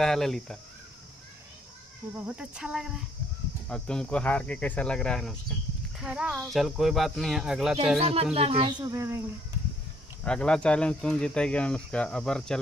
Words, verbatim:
है ललिता? वो बहुत अच्छा लग रहा है। और तुमको हार के कैसा लग रहा है नुस्खा? खराब। चल कोई बात नहीं है, अगला चैलेंज तुम जीतेगी। अगला चैलेंज तुम जीतेगी नुस्खा। अब चल